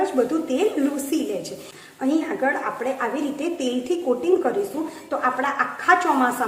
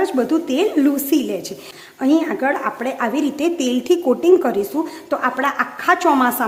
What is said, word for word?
બધું તેલ લૂસી લે છે। અહીં આગળ આપણે આવી રીતે તેલથી કોટિંગ કરીશું તો આપણા આખા ચોમાસા